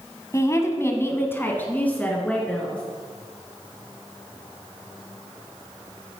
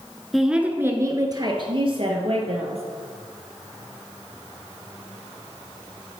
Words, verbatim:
He handed me a neatly typed new set of waybills.